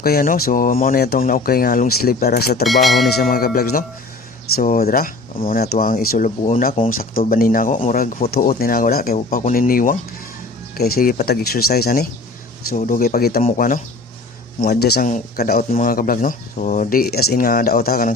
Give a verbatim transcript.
Kaya no, so mo na itong na-okay nga long sleeve para sa trabaho ni sa mga ka-vlogs no. So dira, mo na ito ang isulog una kung sakto ba nina ko, murag photoot nina ko da, kaya pa ko niniwang. Kaya sige patag-exercise ani. So dugay pagita mo ka no. Mo adjust ang kadaot ng mga ka-vlogs no. So di as in nga daot ha kanang